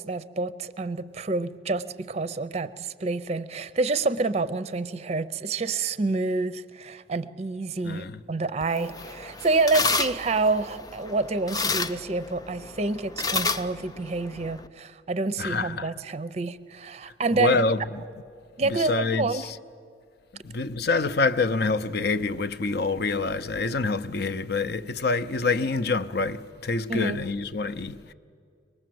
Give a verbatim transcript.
that I've bought um, the Pro just because of that display thing. There's just something about one hundred twenty hertz. It's just smooth and easy mm. on the eye. So yeah, let's see how what they want to do this year, but I think it's unhealthy behavior. I don't see how that's healthy. And then, well, yeah, besides, besides the fact that it's unhealthy behavior, which we all realize that is unhealthy behavior, but it's like it's like eating junk, right? It tastes good, mm-hmm. and you just want to eat.